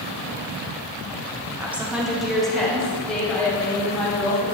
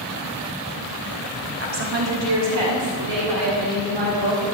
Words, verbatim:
Perhaps a hundred years hence, the day I have been in my world